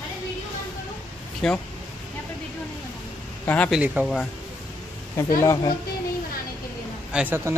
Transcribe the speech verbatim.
क्यों? यहाँ पे वीडियो नहीं बनाऊंगी। कहाँ पे लिखा हुआ है? यहाँ पे लव है। ऐसा तो नहीं।